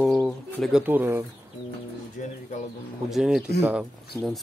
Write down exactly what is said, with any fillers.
O legătură cu genetica, cu genetica